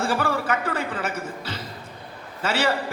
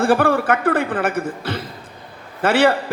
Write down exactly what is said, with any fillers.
அதுக்கப்புறம் ஒரு கட்டுடைப்பு நடக்குது. நிறைய